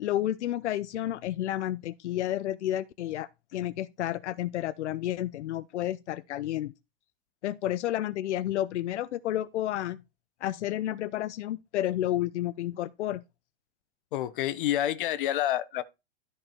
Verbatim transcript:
Lo último que adiciono es la mantequilla derretida, que ya tiene que estar a temperatura ambiente, no puede estar caliente. Entonces, por eso la mantequilla es lo primero que coloco a hacer en la preparación, pero es lo último que incorporo. Ok, y ahí quedaría la, la